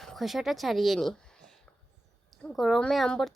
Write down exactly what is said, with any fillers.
খোসাটা ছাড়িয়ে নিই। গরমে আম ভর্তা